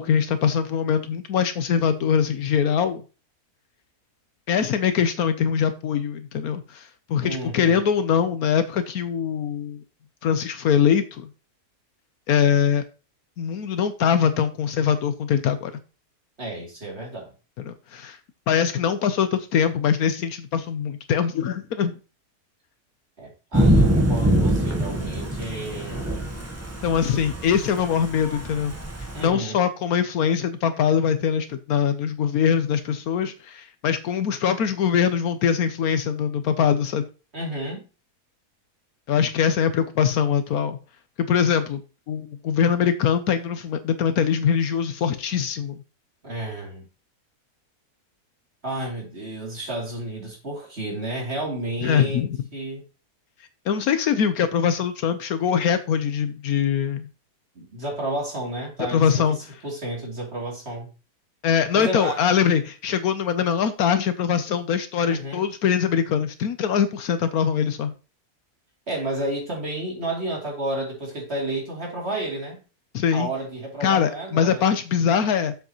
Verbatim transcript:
que a gente está passando por um momento muito mais conservador, assim, em geral. Essa é a minha questão em termos de apoio, entendeu? Porque, uhum. tipo, querendo ou não, na época que o Francisco foi eleito, é, o mundo não estava tão conservador quanto ele está agora. É, isso é verdade. Entendeu? Parece que não passou tanto tempo, mas nesse sentido passou muito tempo. É, possivelmente... Então, assim, esse é o meu maior medo, entendeu? Uhum. Não só como a influência do papado vai ter nas, na, nos governos, nas pessoas, mas como os próprios governos vão ter essa influência do, do papado, sabe? Uhum. Eu acho que essa é a minha preocupação atual. Porque, por exemplo, o governo americano está indo no fundamentalismo religioso fortíssimo. É. Ai, meu Deus, Estados Unidos, por quê, né? Realmente... Eu não sei que você viu que a aprovação do Trump chegou ao recorde de... de... Desaprovação, né? Tá desaprovação. cinco por cento de desaprovação. É, não, então, ah, lembrei. Chegou na menor taxa de aprovação da história de uhum. todos os presidentes americanos. trinta e nove por cento aprovam ele só. É, mas aí também não adianta agora, depois que ele tá eleito, reprovar ele, né? Sim. A hora de reprovar, cara, né? Mas a parte bizarra é...